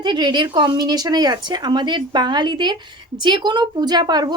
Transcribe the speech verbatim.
রেডের কম্বিনেশনে যাচ্ছে। আমাদের বাঙালিদের যে কোনো পূজা পার্বণ